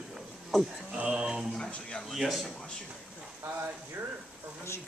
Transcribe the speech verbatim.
Um, yes. Uh, you're a really